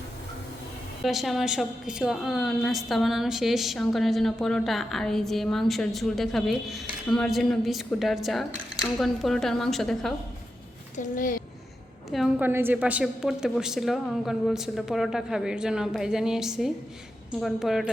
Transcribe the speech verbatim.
পাশে আমার সব কিছু নাস্তা বানানো শেষ। অঙ্কনের জন্য পরোটা আর এই যে মাংসের ঝোল দেখাবে, আমার জন্য বিস্কুট আর চা। অঙ্কন পরোটার মাংস দেখাও। তাহলে অঙ্কনে যে পাশে পড়তে বসছিল, অঙ্কন বলছিল পরোটা খাবে, এর জন্য ভাইজা নিয়ে এসেছি। অঙ্কন পরোটা